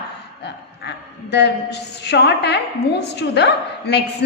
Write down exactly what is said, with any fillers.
the short ant moves to the next